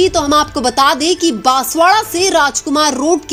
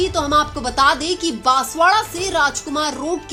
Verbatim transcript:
तो हम आपको बता दें कि बांसवाड़ा से राजकुमार रोड